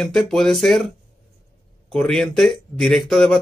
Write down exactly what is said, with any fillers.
Puede ser corriente directa de batería.